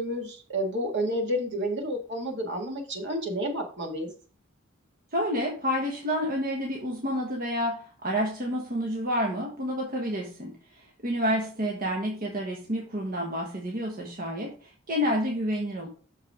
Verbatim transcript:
Gördüğümüz, eee, bu önerilerin güvenilir olup olmadığını anlamak için önce neye bakmalıyız? Şöyle, paylaşılan öneride bir uzman adı veya araştırma sonucu var mı? Buna bakabilirsin. Üniversite, dernek ya da resmi kurumdan bahsediliyorsa şayet genelde güvenilir olur.